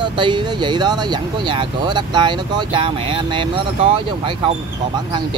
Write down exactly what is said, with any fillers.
Tuy nó vậy đó, nó vẫn có nhà cửa đất đai, nó có cha mẹ anh em nó nó có chứ không phải không. Còn bản thân chị